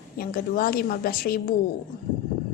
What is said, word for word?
Yang kedua lima belas ribu.